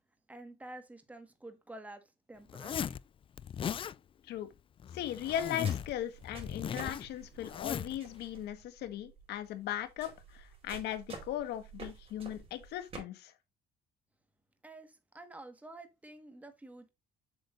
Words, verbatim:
Entire systems could collapse temporarily. True. See, real life skills and interactions will always be necessary as a backup and as the core of the human existence. Yes, and also I think the future